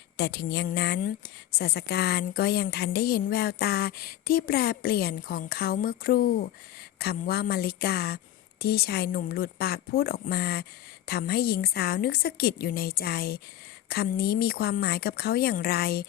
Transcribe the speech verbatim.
แต่ถึงอย่างนั้นศาสการก็ยังทันได้เห็นแววตาที่แปรเปลี่ยนของเขาเมื่อครู่คำว่ามาริกาที่ชายหนุ่มหลุดปากพูดออกมาทำให้หญิงสาวนึกสะกิดอยู่ในใจคำนี้มีความหมายกับเขาอย่างไร